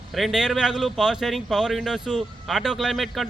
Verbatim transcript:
రెండు ఎయిర్ బ్యాగులు, power steering, power Windows, auto climate control